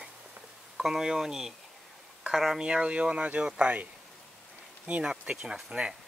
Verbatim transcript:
このように絡み合うような状態になってきますね。